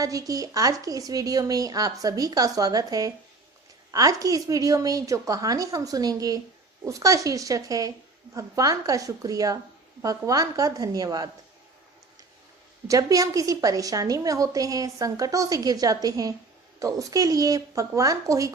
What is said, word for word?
जी की आज की इस वीडियो में आप सभी का स्वागत है। आज की इस वीडियो में जो कहानी हम सुनेंगे उसका शीर्षक है भगवान का शुक्रिया, भगवान का धन्यवाद। जब भी हम किसी परेशानी में होते हैं, संकटों से घिर जाते हैं, तो उसके लिए भगवान को ही